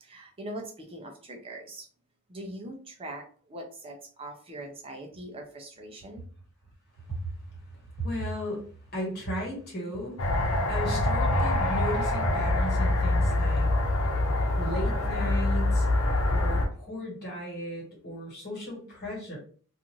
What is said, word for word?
You know what? Speaking of triggers, do you track what sets off your anxiety or frustration? Well, I try to. I've started noticing patterns in things like late nights or poor diet or social pressure.